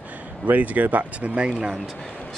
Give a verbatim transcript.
ready to go back to the mainland.